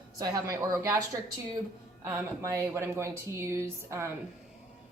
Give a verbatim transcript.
So I have my orogastric tube, um, my what I'm going to use um,